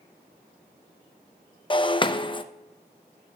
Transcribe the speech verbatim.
(no speech)